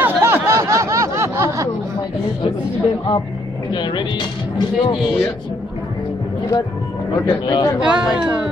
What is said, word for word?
them up. Okay, ready? Ready. Yeah. You got. Okay. Yeah.